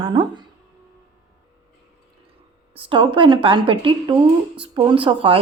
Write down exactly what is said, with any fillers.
ನಾನು స్టవ్ పైన పాన్ పెట్టి టూ స్పూన్స్ ఆఫ్ ఆయిల్